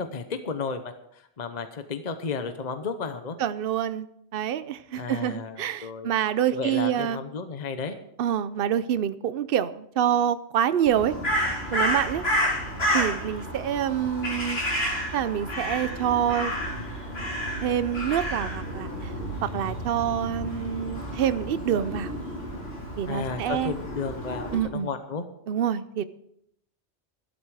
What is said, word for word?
Trong thể tích của nồi mà mà mà cho tính theo thìa rồi cho mắm ruốc vào, đúng không? Chuẩn luôn, đấy. À, rồi, Mà đôi như vậy khi, là cái ơ mắm ruốc này hay đấy. ờ, mà đôi khi mình cũng, kiểu, cho quá nhiều ấy, cho nó mặn ấy, thì mình sẽ, ưm, chắc là mình sẽ cho thêm nước vào hoặc là hoặc là cho, ưm, thêm một ít đường vào thì nó À, cho sẽ thêm đường vào để cho nó ừm, ngọt, đúng không? đúng rồi, thì